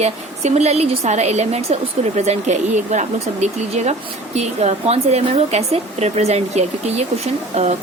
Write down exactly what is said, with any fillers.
Similarly जो सारा elements है उसको रिप्रेजेंट किया। ये एक बार आप लोग सब देख लीजिएगा कि कौन से एलिमेंट को कैसे रिप्रेजेंट किया, क्योंकि ये क्वेश्चन